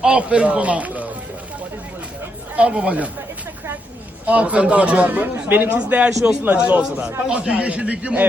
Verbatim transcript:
Aferin sana. Al babacığım. Aferin sana. Benimkisi de her şey olsun, acılı olsun abi. Acı yeşillik limon.